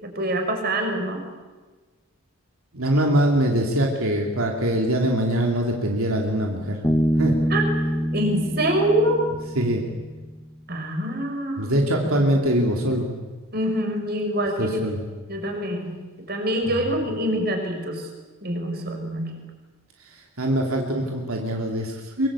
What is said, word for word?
te pudiera pasar algo, ¿no? Nada más me decía que para que el día de mañana no dependiera de una mujer. ¿En serio? Sí. Ah. Pues de hecho, actualmente vivo solo. Uh-huh. Igual Estoy que yo. Solo. Yo también. Yo también, yo y mis gatitos vivimos solos aquí. Ah, me falta un compañero de esos.